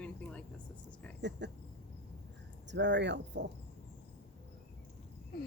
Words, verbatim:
anything like this. This is great. It's very helpful.